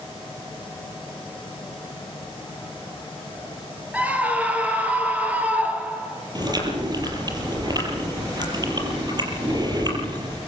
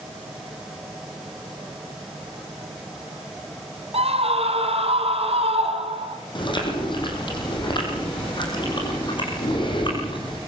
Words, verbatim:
(no speech)